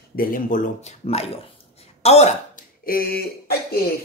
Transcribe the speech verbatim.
del émbolo mayor. Ahora, eh, hay que